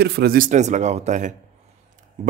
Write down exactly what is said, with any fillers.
सिर्फ रेजिस्टेंस लगा होता है।